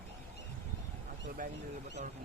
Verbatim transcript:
atau bangin dulu betul.